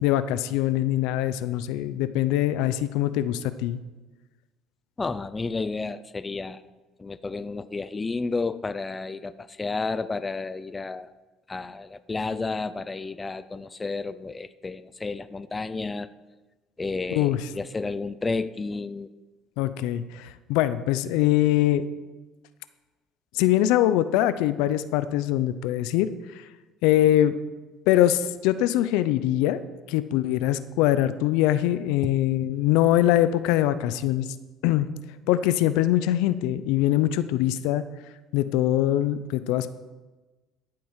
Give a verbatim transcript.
de vacaciones ni nada de eso, no sé, depende así como te gusta a ti. No, a mí la idea sería que me toquen unos días lindos para ir a pasear, para ir a, a la playa, para ir a conocer, este, no sé, las montañas, Uy, eh, y hacer algún trekking. ok. Bueno, pues eh, si vienes a Bogotá, aquí hay varias partes donde puedes ir, eh, pero s- yo te sugeriría que pudieras cuadrar tu viaje eh, no en la época de vacaciones, porque siempre es mucha gente y viene mucho turista de todo, de todas